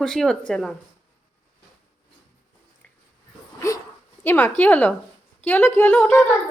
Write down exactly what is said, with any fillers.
খুশি হচ্ছে না। এ মা কি হলো কি হলো কি হলো ওটা